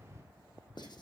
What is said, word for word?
(no speech)